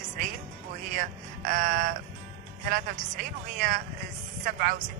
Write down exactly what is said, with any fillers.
وهي ثلاثة وتسعين وهي سبعة وستين.